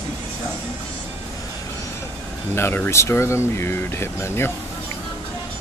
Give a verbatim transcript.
Now to restore them, you'd hit menu.